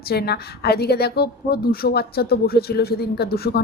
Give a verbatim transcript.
আর এদিকে দেখো পুরো দুশো বাচ্চা তো বসেছিল সেদিনকার দুশো